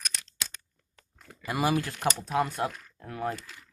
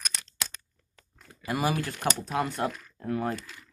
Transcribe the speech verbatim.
And let me just couple thumbs up and like